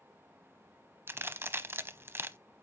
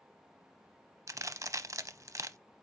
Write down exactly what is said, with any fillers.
(no speech)